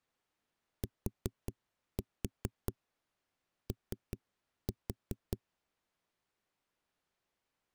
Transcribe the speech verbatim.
(no speech)